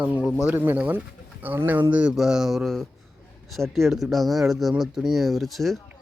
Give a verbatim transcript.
நான் உங்கள் மதுரை மீனவன். அண்ணன் வந்து இப்போ ஒரு சட்டி எடுத்துக்கிட்டாங்க. எடுத்து நம்மள துணியை விரித்து